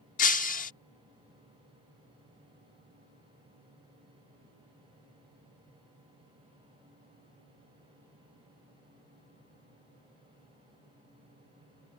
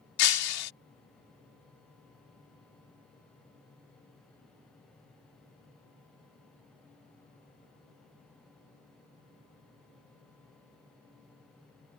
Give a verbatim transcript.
(no speech)